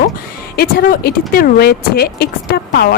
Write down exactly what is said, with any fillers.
এছাড়াও এটিতে রয়েছে এক্সট্রা পাওয়ার